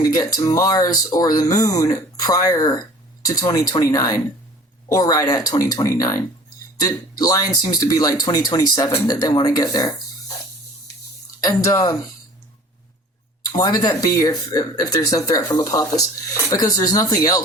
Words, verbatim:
to get to Mars or the moon prior to twenty twenty-nine, or right at twenty twenty-nine. The line seems to be like twenty twenty-seven that they want to get there. And uh, why would that be if, if if there's no threat from Apophis? Because there's nothing else